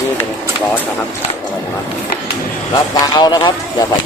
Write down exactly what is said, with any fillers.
นี่เป็นร้อนนะครับแล้วก็เอานะครับอย่าใส่